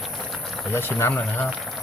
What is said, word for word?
ขออนุญาตชิมน้ำหน่อยนะครับ